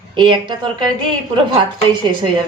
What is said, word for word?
এই একটা তরকারি দিয়ে পুরো ভাতটাই শেষ হয়ে যাবে।